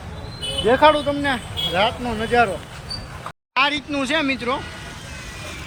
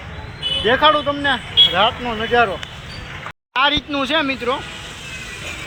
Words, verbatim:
દેખાડું તમને રાતનો નજારો આ રીતનું છે મિત્રો.